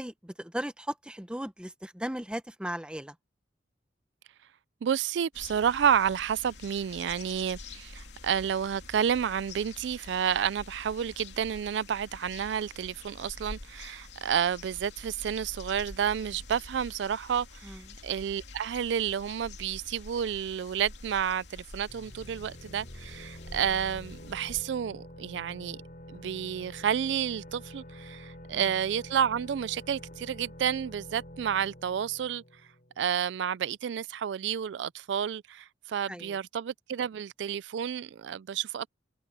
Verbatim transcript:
بتقدري تحطّي حدود لاستخدام الهاتف مع العيلة؟ بُصّي، بصراحة على حسب مين، يعني آآ لو هاتكلم عن بنتي، فأنا باحاول جدًا إن أنا أبعد عنها التليفون أصلًا، آآ بالذات في السن الصغير ده. مش بافهم صراحة إمم. الأهل اللي هم بيسيبوا الولاد مع تليفوناتهم طول الوقت ده. آمم باحسه يعني بيخلّي الطفل آآ يطلع عنده مشاكل كتيرة جدًا، بالذات مع التواصل آآ مع بقية الناس حواليه والأطفال، أيوه. فبيرتبط كده بالتليفون. باشوف